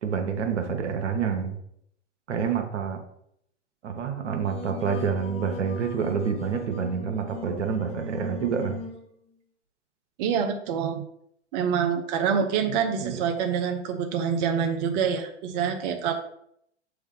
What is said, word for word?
dibandingkan bahasa daerahnya. Kayaknya mata apa mata pelajaran bahasa Inggris juga lebih banyak dibandingkan mata pelajaran bahasa daerah juga kan? Iya betul. Memang karena mungkin kan disesuaikan dengan kebutuhan zaman juga ya. Misalnya kayak kalau